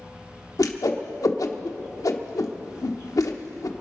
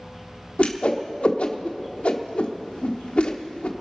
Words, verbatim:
(no speech)